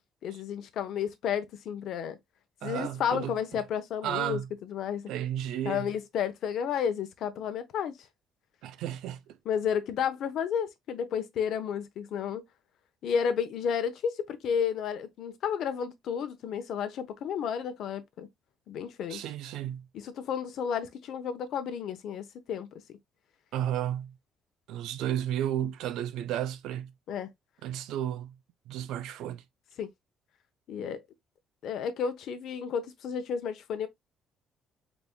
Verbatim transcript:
E às vezes a gente ficava meio esperto, assim, pra... Às vezes eles Ah, falam qual vai ser a quando. próxima Ah, música e tudo mais, né? Ficava meio entendi. esperto pra gravar, e às vezes ficava pela metade. Mas era o que dava pra fazer, assim, pra depois ter a música, senão... E era bem... já era difícil, porque não era... não ficava gravando tudo também, o celular tinha pouca memória naquela época. Bem diferente. Sim, sim. Isso eu tô falando dos celulares que tinham um jogo da cobrinha, assim, esse tempo, assim. Aham. Nos dois mil até dois mil e dez, por aí. É, Antes do, do smartphone. sim. E é, é é que eu tive, enquanto as pessoas já tinham smartphone,